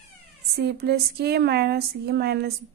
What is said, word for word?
c plus k minus e minus